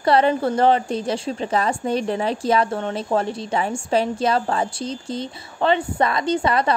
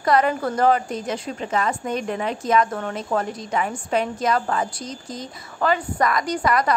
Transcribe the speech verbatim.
करण कुंद्रा और तेजस्वी प्रकाश ने डिनर किया। दोनों ने क्वालिटी टाइम स्पेंड किया, बातचीत की और साथ ही साथ